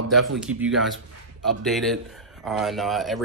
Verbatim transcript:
I'll definitely keep you guys updated on uh, every